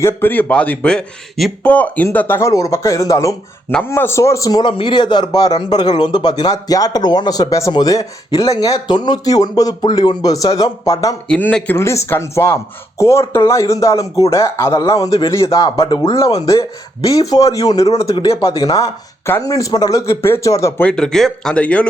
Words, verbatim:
மிகப்பெரிய பாதிப்பு. இப்போ இந்த தகவல் ஒரு பக்கம் இருந்தாலும் நம்ம சோர்ஸ் மூலம் மீடியா தர்பார் நண்பர்கள் வந்து பார்த்தீங்கன்னா தியேட்டர் ஓனர்ஸ் பேசும்போது இல்லைங்க தொண்ணூற்றி ஒன்பது புள்ளி ஒன்பது சதவீதம் படம் இன்னைக்கு ரிலீஸ் கன்ஃபார்ம், கோர்ட்டெல்லாம் இருந்தாலும் கூட அதெல்லாம் வந்து வெளியே தான். பட் உள்ள வந்து பி ஃபோர் யூ நிறுவனத்துக்கிட்டே பார்த்தீங்கன்னா கன்வின்ஸ் பண்ணுற அளவுக்கு பேச்சுவார்த்தை போயிட்டு இருக்கு. அந்த ஏழு